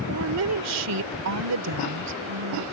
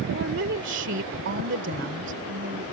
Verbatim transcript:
There are many sheep on the dunes. Mm,